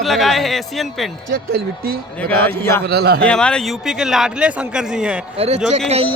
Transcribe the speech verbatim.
लगाए है Asian paint. Check कर बिट्टी, ये हमारे यूपी के लाडले शंकर जी हैं जो कि